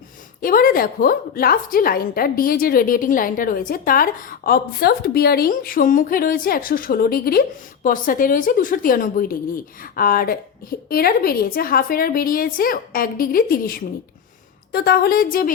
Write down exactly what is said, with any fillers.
এবারে দেখো লাস্ট যে লাইনটা ডি এ যে রেডিয়েটিং লাইনটা রয়েছে তার অবজার্ভড বিয়ারিং সম্মুখে রয়েছে একশো ষোলো ডিগ্রি, পশ্চাতে রয়েছে দুশো তিরানব্বই ডিগ্রি, আর এরার বেরিয়েছে হাফ এরার বেরিয়েছে এক ডিগ্রি তিরিশ মিনিট। তো তাহলে যে